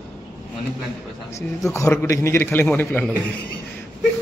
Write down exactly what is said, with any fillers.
money plant पैसा से तो घर को देखनी के खाली मनी प्लांट लगे